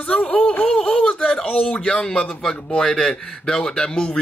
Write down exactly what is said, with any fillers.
So who, who, who was that old young motherfucking boy that that that movie?